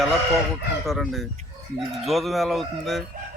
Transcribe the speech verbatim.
ఎలా పోగొట్టుకుంటారండి. ఇది జూదం ఎలా అవుతుంది?